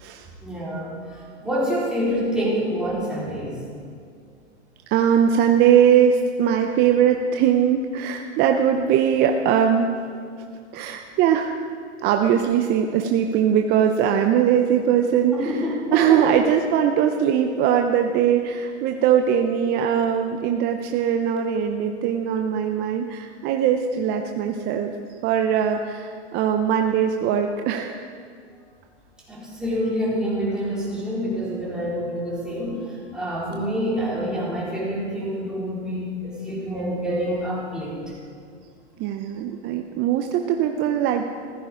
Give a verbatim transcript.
Yeah. What's your favorite thing to do on Sundays? On Sundays, my favorite thing that would be um yeah, obviously see, sleeping because I'm a lazy person. I just want to sleep on the day without any um, interruption or anything on my mind. I just relax myself for uh, uh, Monday's work. Absolutely agreeing with your decision because even I would do the same. Uh, for me, uh, yeah, my favorite thing to do would be sleeping and getting up late. Yeah, I, most of the people like.